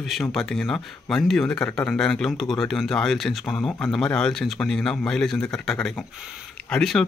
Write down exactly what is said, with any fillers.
விஷயம் பார்த்தீங்கன்னா வண்டி வந்து கரெக்டாக ரெண்டாயிரம் கிலோமீட்டருக்கு ஒரு வாட்டி வந்து ஆயில் சேஞ்ச் பண்ணணும். அந்த மாதிரி ஆயில் சேஞ்ச் பண்ணிங்கன்னா மைலேஜ் வந்து கரெக்டாக கிடைக்கும். அடிஷ்னல்